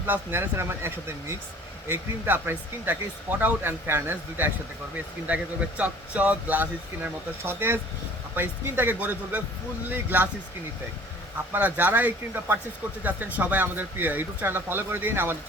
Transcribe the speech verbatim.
Plus ন্যানোসেরামাইড একসাথে mix. এই ক্রিমটা আপনার স্কিনটাকে স্পট আউট অ্যান্ড ফেয়ারনেস দুটো একসাথে করবে। স্কিনটাকে করবে চকচক গ্লাস স্কিনের মতো সতেজ। আপনার স্কিনটাকে গড়ে তুলবে ফুললি গ্লাস স্কিন ইফেক্ট। আপনারা যারা এই ক্রিমটা পারচেস করতে যাচ্ছেন সবাই আমাদের ইউটিউব চ্যানেলটা ফলো করে দিন, আমাদের